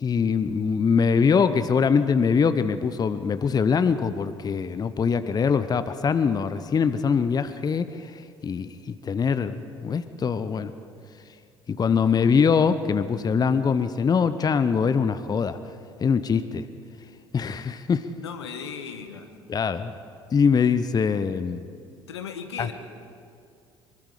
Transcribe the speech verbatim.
Y me vio, que seguramente me vio que me puso, me puse blanco porque no podía creer lo que estaba pasando. Recién empezar un viaje y, y tener esto, bueno. Y cuando me vio que me puse blanco, me dice, no, chango, era una joda, era un chiste. No me digas. Claro. Y me dice... Tremendo. ¿Y qué? Ah,